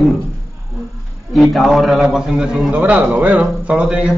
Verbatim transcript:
Y está ahora la ecuación de segundo grado, ¿lo veo? ¿No? Solo tenéis que